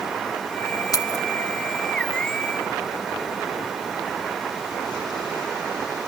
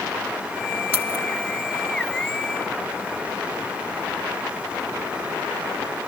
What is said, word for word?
(no speech)